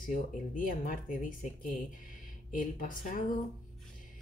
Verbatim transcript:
El día martes dice que el pasado